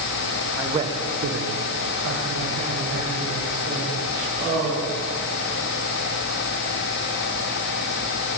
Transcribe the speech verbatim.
I wept bitterly. Oh.